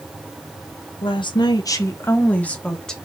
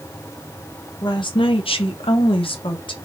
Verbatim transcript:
Last night she only spoke to